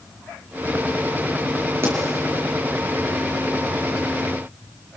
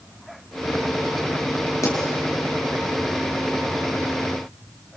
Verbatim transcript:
(no speech)